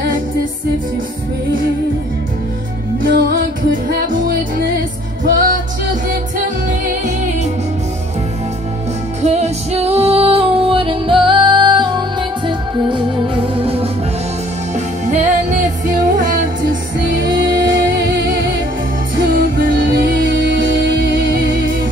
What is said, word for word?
Act as if you're free. No one could have witnessed what you did to me, 'cause you wouldn't know me today. And if you have to see